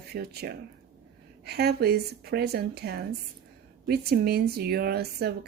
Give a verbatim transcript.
future. Have is present tense, which means your subconscious